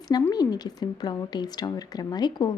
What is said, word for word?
நம்ம இன்றைக்கி சிம்பிளாகவும் டேஸ்ட்டாகவும் இருக்கிற மாதிரி கோவா